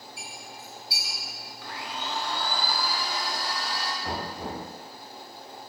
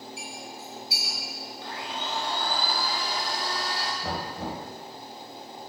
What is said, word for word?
(no speech)